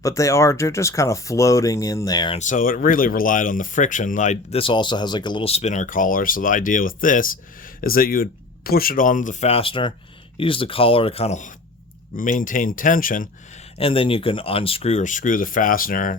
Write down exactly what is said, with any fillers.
but they are, they're just kind of floating in there. And so it really relied on the friction. I, this also has like a little spinner collar. So the idea with this is that you would push it on the fastener, use the collar to kind of maintain tension, and then you can unscrew or screw the fastener